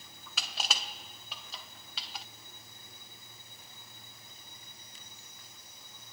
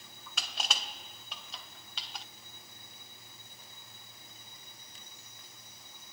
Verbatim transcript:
(no speech)